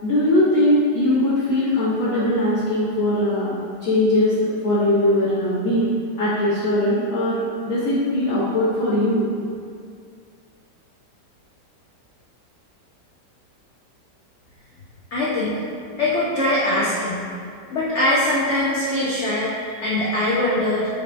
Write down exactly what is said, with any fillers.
Do you think you would feel comfortable asking for uh, changes for your uh, meal at restaurant, or does it feel awkward for you? I think I could try asking, but I sometimes feel shy and I wonder